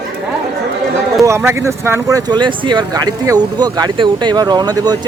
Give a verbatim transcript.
তো আমরা কিন্তু স্নান করে চলে এসেছি, এবার গাড়ি থেকে উঠবো, গাড়িতে উঠে এবার রওনা দেবো হচ্ছে